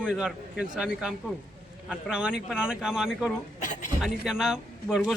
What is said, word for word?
उमेदवार त्यांचं आम्ही काम करू आणि प्रामाणिकपणानं काम आम्ही करू आणि त्यांना भरघोस